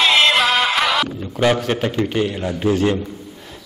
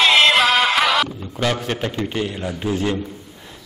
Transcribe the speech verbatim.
Je crois que cette activité est la deuxième